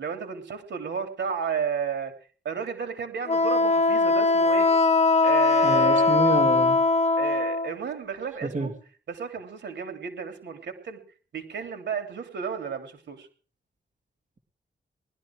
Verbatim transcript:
لو انت كنت شفته اللي هو بتاع آه، الراجل ده اللي كان بيعمل دور ابو حفيظه ده اسمه ايه؟ آه، اسمه ايه آه، آه، المهم بخلاف مش فاكر. اسمه. بس هو كان مسلسل جامد جدا اسمه الكابتن. بيتكلم بقى، انت شفته ده ولا لا ما شفتوش؟